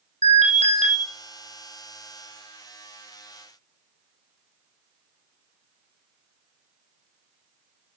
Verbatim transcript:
(no speech)